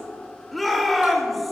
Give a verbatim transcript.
Lungs!